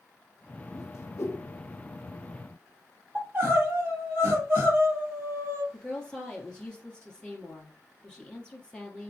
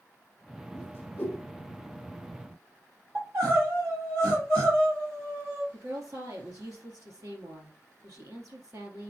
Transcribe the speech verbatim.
The girl saw it was useless to say more, so she answered sadly,